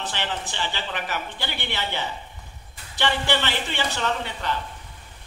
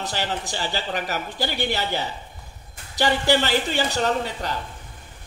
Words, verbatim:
Saya nanti saya ajak orang kampus. Jadi gini aja, cari tema itu yang selalu netral.